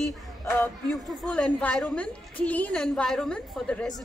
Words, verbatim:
uh, beautiful environment, clean environment for the residents.